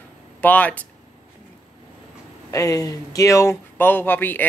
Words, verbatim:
Bot, and Gil, Bubble Puppy, and